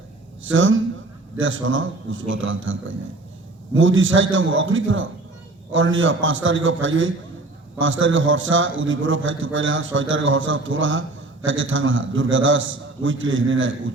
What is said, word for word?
जों देशनो कुसुगोत्रां थांबायनाय मोदी साइटं अखलिफोरा अरनिया पाँच तारिख फाइवे पाँच तारिख हरसा उदयपुर फाइट फाइला छय तारिख हरसा थोला हाके थांना दुर्गादास उइकली हिनाय